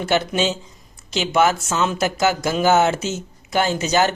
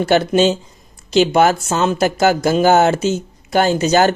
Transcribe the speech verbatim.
करने के बाद शाम तक का गंगा आरती का इंतजार